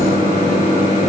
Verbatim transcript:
(no speech)